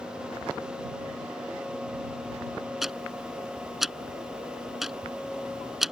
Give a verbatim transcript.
(no speech)